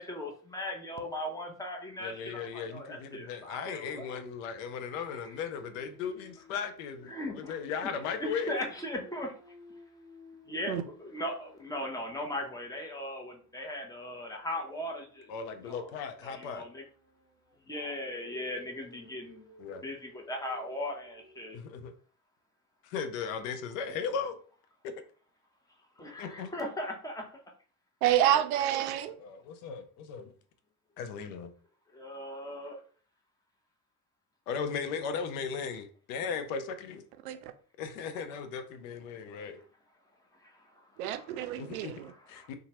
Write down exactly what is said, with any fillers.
shit will smack, yo, my one time eating that yeah, shit. Yeah, yeah, yeah. Like, you can get it. I ain't ate one like in one of them in a minute, but they do be smacking. Y'all had a microwave? That shit. Yeah, no, no, no, no microwave. They uh, they had uh the hot water. Just, oh, like the little pot, hot pot. Know, niggas, yeah, yeah, niggas be getting yeah. busy with the hot water and shit. The audience is that Halo? Hey, Alday. Uh, what's up? What's up? That's Lena. Uh, oh, that was Mei Ling. Oh, that was Mei Ling. Damn, play second. Like that. That was definitely Mei Ling, right? Definitely me.